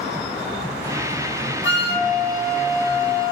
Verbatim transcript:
(no speech)